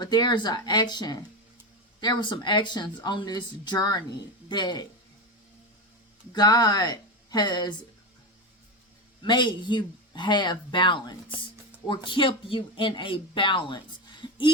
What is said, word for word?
But there's an action. There were some actions on this journey that God has made you have balance, or kept you in a balance.